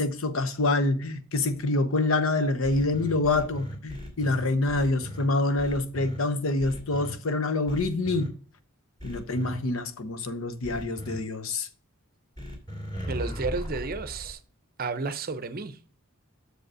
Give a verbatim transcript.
sexo casual, que se crió con Lana del Rey y Demi Lovato, y la reina de Dios fue Madonna, y los breakdowns de Dios todos fueron a lo Britney. Y no te imaginas cómo son los diarios de Dios. En los diarios de Dios habla sobre mí.